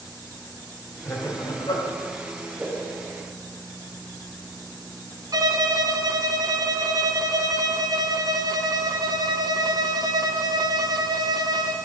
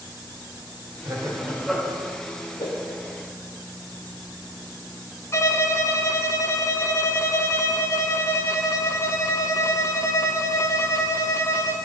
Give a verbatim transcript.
(no speech)